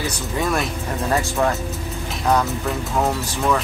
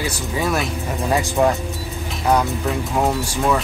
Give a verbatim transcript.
Get some green light at the next spot. Um, bring home some more